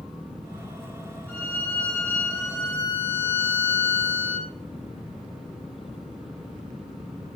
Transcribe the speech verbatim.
(no speech)